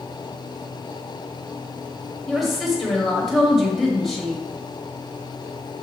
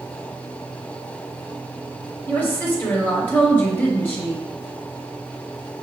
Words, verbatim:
Your sister-in-law told you, didn't she?